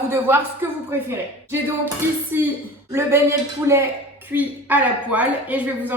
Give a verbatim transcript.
À vous de voir ce que vous préférez. J'ai donc ici le beignet de poulet cuit à la poêle et je vais vous en